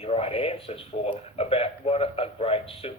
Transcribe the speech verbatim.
The right answers for about what a great super